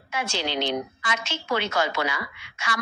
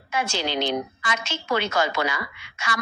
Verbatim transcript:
তা জেনে নিন। আর্থিক পরিকল্পনা, খামার